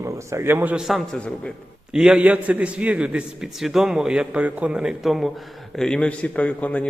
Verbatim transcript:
милосердя. Я можу сам це зробити. І я, я в це десь вірю, десь підсвідомо, я переконаний в тому, і ми всі переконані